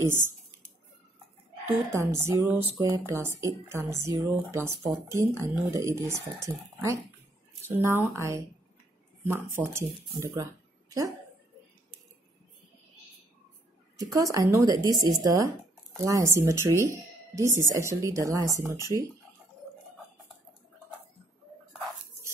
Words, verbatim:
is two times zero square plus eight times zero plus fourteen. I know that it is fourteen, right? So now I mark fourteen on the graph. Yeah? Because I know that this is the line of symmetry, this is actually the line of symmetry.